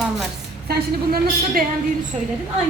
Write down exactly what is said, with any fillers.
Anlarsın. Sen şimdi bunları nasıl beğendiğini söyledin. Aynı